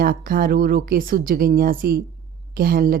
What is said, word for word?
ਅੱਖਾਂ ਰੋ ਰੋ ਕੇ ਸੁੱਜ ਗਈਆਂ ਸੀ। ਕਹਿਣ